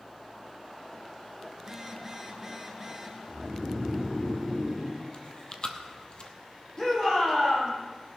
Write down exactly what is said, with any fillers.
(no speech)